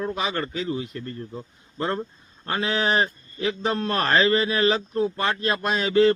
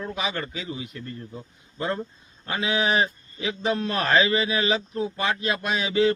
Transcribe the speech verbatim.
થોડુંક આગળ કર્યું હોય છે બીજું તો બરાબર. અને એકદમ હાઈવે ને લગતું પાટિયા પાસે બે